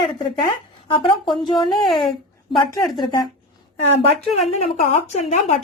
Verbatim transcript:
எடுத்திருக்கேன். அப்புறம் கொஞ்சோன்னு பட்டர் எடுத்திருக்கேன். பட்டர் வந்து நமக்கு ஆப்ஷன் தான். பட்டர்